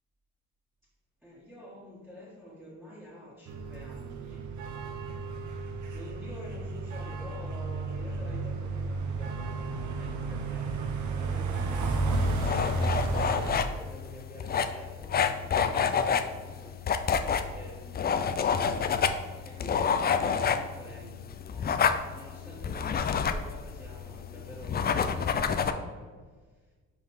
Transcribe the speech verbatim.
Eh, io ho un telefono che ormai ha cinque anni. Non dico che non funzioni, però mi rendo conto che non funziona. Perché devo cambiare il telefono. E quindi nonostante tutto siamo davvero